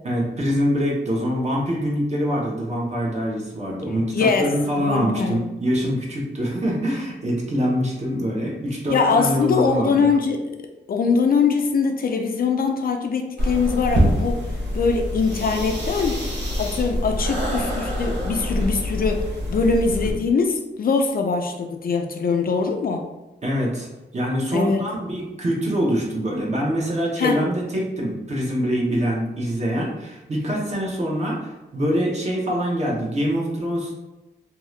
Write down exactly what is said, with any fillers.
Evet, Prison Break'ti. O zaman Vampir Günlükleri vardı. The Vampire Diaries vardı. Onun kitaplarını Yes, falan almıştım. Vampire. Yaşım küçüktü. Etkilenmiştim böyle. Üç dört Ya tane aslında romanı ondan vardı. önce ondan öncesinde televizyondan takip ettiklerimiz var ama bu böyle internetten atıyorum açıp üst üste bir sürü bir sürü bölüm izlediğimiz Lost'la başladı diye hatırlıyorum. Doğru mu? Evet. Yani Evet. sonradan bir kültür oluştu böyle. Ben mesela Heh. çevremde tektim Prison Break'i bilen, izleyen. Birkaç sene sonra böyle şey falan geldi. Game of Thrones